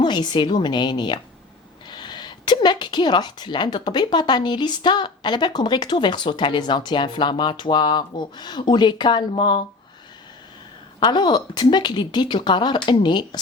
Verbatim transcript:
يسيلو من عينيا. تماك كي رحت لعند الطبيب عطاني ليستا على بالكم ريكتو فيرسو تاع لي زانتي انفلاماتوار و لي كالمون. الوغ تماك اللي ديت القرار اني